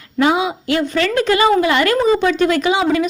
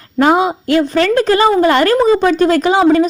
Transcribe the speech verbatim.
நான் என் ஃப்ரெண்டுக்கெல்லாம் உங்களை அறிமுகப்படுத்தி வைக்கலாம் அப்படின்னு